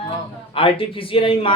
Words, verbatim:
artificial